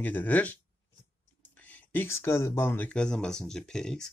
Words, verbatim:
getirir. X gaz balonundaki gazın basıncı Px,